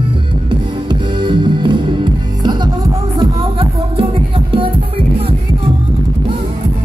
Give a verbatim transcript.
(no speech)